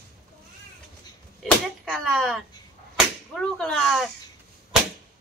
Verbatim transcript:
red color, blue color.